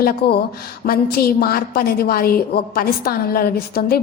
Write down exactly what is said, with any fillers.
లకు మంచి మార్పు అనేది వారి పని స్థానంలో లభిస్తుంది.